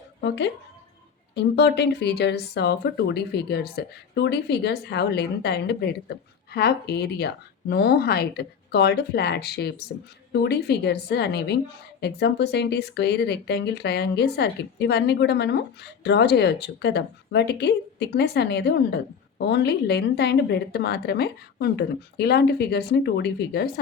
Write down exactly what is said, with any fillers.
Okay. Important features of two D figures. two D figures have length and breadth, have area, no height, called flat shapes. two D figures అనేవి examples ఏంటి? Square, rectangle, triangle, circle, ఇవన్నీ కూడా మనము draw చేయొచ్చు కదా. వాటికి thickness అనేది ఉండదు, ఓన్లీ లెంత్ అండ్ బ్రెడ్త్ మాత్రమే ఉంటుంది. ఇలాంటి ఫిగర్స్ని టూ డీ ఫిగర్స్